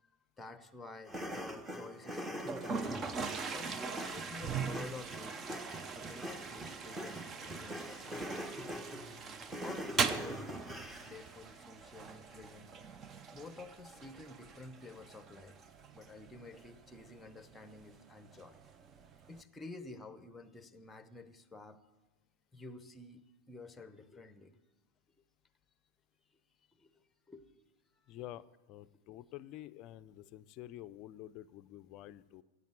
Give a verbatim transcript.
That's why the choice is important. Role or not, happiness is rooted in responsibility. Both people want playful, social, and pleasant. Both of us seeking different flavors of life, but ultimately chasing understanding is and joy. It's crazy how even this imaginary swap you see yourself differently. Yeah, uh, totally, and the sensory overloaded would be wild too.